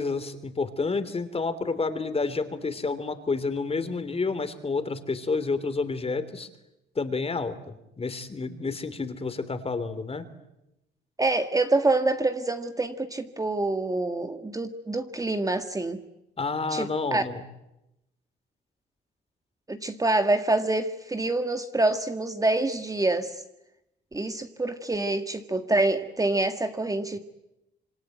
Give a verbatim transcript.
coisas importantes, então a probabilidade de acontecer alguma coisa no mesmo nível, mas com outras pessoas e outros objetos, também é alta, nesse, nesse sentido que você está falando, né? É, eu tô falando da previsão do tempo, tipo, do, do clima, assim. Ah, Tipo, não, ah, não. tipo, ah, vai fazer frio nos próximos dez dias. Isso porque, tipo, tem, tem essa corrente